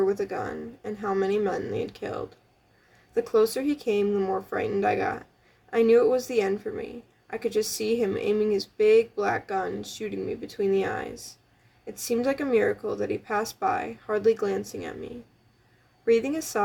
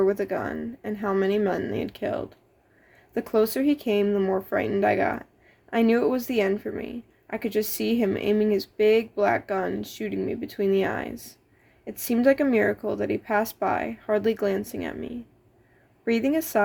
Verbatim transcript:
with a gun, and how many men they had killed. The closer he came, the more frightened I got. I knew it was the end for me. I could just see him aiming his big black gun, shooting me between the eyes. It seemed like a miracle that he passed by, hardly glancing at me. Breathing a sigh,